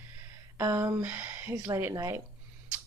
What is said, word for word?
Um, it's late at night.